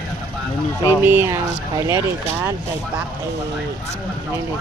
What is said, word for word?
ไม่มีไม่มีอ่ะไปแล้วดิจานใส่ปักเออนี่